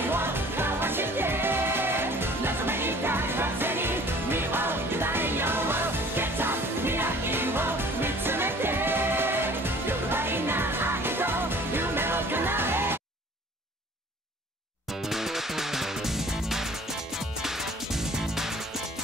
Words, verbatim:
(no speech)